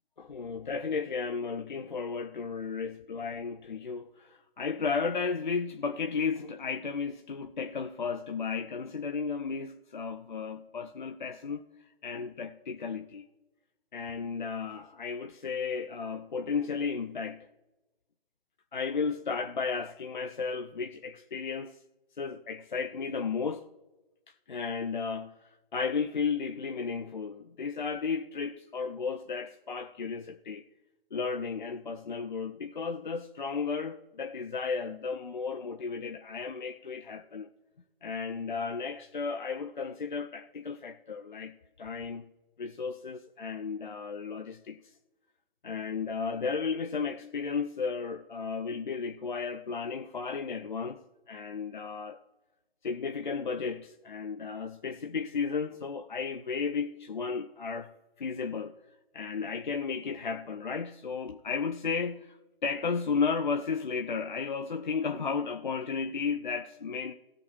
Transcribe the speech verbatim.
Oh, definitely, I'm uh, looking forward to replying to you. I prioritize which bucket list item is to tackle first by considering a mix of uh, personal passion and practicality. And uh, I would say uh, potentially impact. I will start by asking myself which experiences excite me the most and uh, I will feel deeply meaningful. These are the trips or goals that spark curiosity, learning, and personal growth because the stronger the desire, the more motivated I am make to it happen. And uh, next, uh, I would consider practical factor like time, resources, and uh, logistics and uh, there will be some experience uh, uh, will be require planning far in advance and uh, significant budgets and uh, specific seasons so I weigh which one are feasible and I can make it happen, right? So I would say tackle sooner versus later. I also think about opportunity that's meant